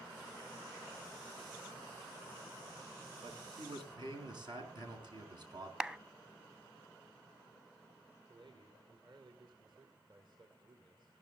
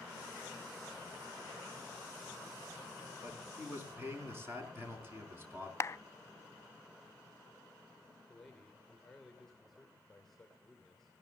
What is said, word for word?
But he was paying the silent penalty of his father. The lady entirely disconcerted by such rudeness.